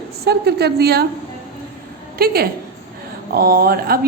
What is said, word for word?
Circle कर दिया, ठीक है। और अब